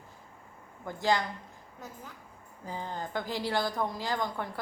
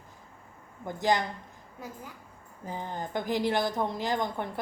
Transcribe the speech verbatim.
หมดยังหมดละประเพณีลอยกระทงเนี่ยบางคน